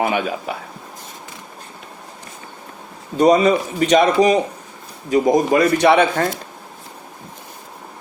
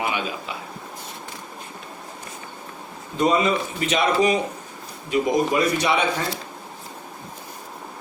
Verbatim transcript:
माना जाता है। दो अन्य विचारकों जो बहुत बड़े विचारक हैं